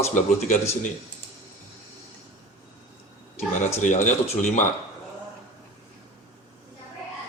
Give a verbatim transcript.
sembilan puluh tiga di sini. Di manajerialnya tujuh puluh lima.